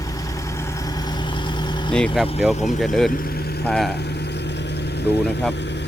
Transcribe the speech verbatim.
นี่ครับเดี๋ยวผมจะเดินพาดูนะครับ